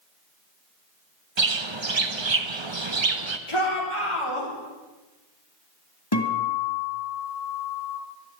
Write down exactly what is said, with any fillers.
(no speech)